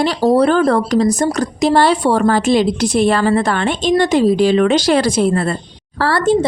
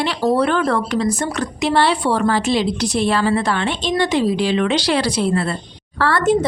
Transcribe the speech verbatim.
അങ്ങനെ ഓരോ ഡോക്യുമെൻറ്റ്സും കൃത്യമായ ഫോർമാറ്റിൽ എഡിറ്റ് ചെയ്യാമെന്നതാണ് ഇന്നത്തെ വീഡിയോയിലൂടെ ഷെയർ ചെയ്യുന്നത്. ആദ്യം